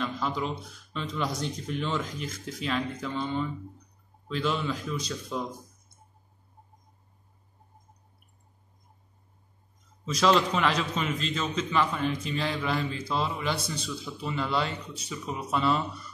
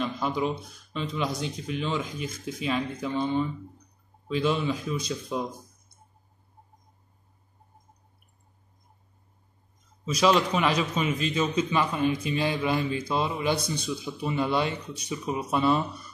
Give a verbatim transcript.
عم حضره. وانتم ملاحظين كيف اللون رح يختفي عندي تماما ويضل المحلول شفاف. وان شاء الله تكون عجبكم الفيديو. كنت معكم انا الكيميائي ابراهيم بيطار، ولا تنسوا تحطوا لنا لايك وتشتركوا بالقناة.